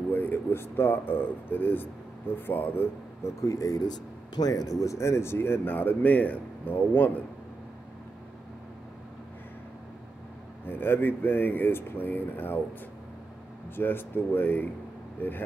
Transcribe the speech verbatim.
the way it was thought of. It is the Father, the Creator's plan, who is energy and not a man nor a woman. And everything is playing out just the way it happened.